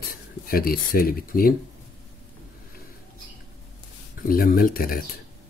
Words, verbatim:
ادي سالب اتنين لما لتلاتة.